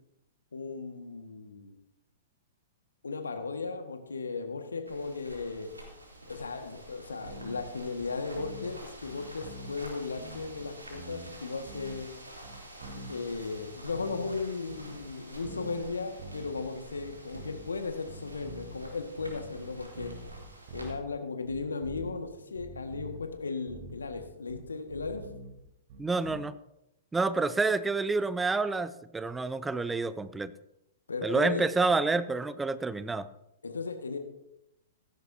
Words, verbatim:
un, una parodia, porque Borges como que, o sea, o sea la genialidad de Borges, que Borges puede burlarse de las cosas y lo hace, eh, luego no muy, muy soberbia, pero como que, se, como que él puede ser soberbio, como que él puede hacerlo, porque él habla como que tiene un amigo, no sé si has leído un cuento, el, el Aleph, ¿leíste el Aleph? No, no, no. No, pero sé de qué libro me hablas, pero no, nunca lo he leído completo. Pero, lo he empezado a leer, pero nunca lo he terminado. Entonces,